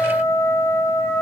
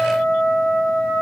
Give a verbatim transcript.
(no speech)